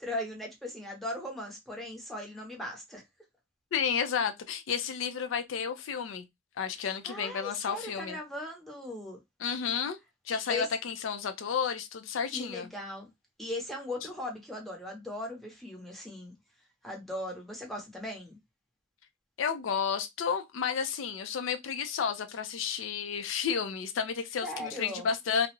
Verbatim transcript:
Estranho, né, tipo assim, adoro romance, porém só ele não me basta. Sim, exato. E esse livro vai ter o filme. Acho que ano que vem vai Ai, lançar o sério, tá filme. gravando? Uhum. Já saiu até Esse, quem são os atores, tudo que certinho. legal. E esse é um outro hobby que eu adoro. Eu adoro ver filme, assim. Adoro. Você gosta também? Eu gosto, mas assim, eu sou meio preguiçosa pra assistir filmes. Também tem que ser os que me prendem Sério? bastante.